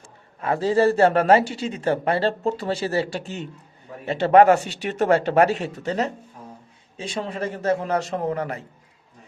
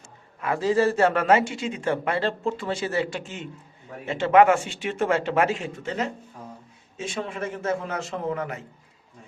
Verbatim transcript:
আর এটা যদি আমরা নাইনটি টি দিতাম পানিটা প্রথমে সে একটা কি একটা বাধা সৃষ্টি হতো বা একটা বাড়ি খাইতো, তাই না? এই সমস্যাটা কিন্তু এখন আর সম্ভাবনা নাই।